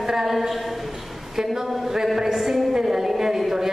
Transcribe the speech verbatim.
que no represente la línea editorial